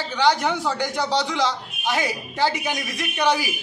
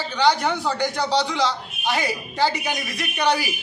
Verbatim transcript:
राजहंस हॉटेलच्या बाजूला आहे त्या ठिकाणी व्हिजिट करावी।